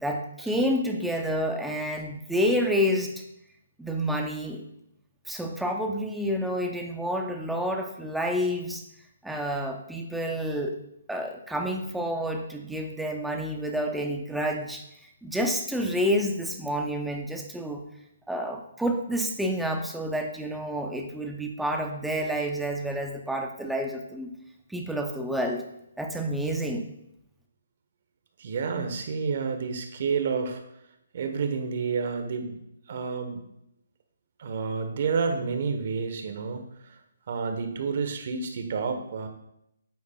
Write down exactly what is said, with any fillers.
that came together and they raised the money. So probably, you know, it involved a lot of lives, uh, people uh, coming forward to give their money without any grudge, just to raise this monument, just to uh, put this thing up so that, you know, it will be part of their lives as well as the part of the lives of the people of the world. That's amazing. Yeah, see uh, the scale of everything. The uh, the um, uh, there are many ways, you know. Uh, the tourists reach the top. Uh,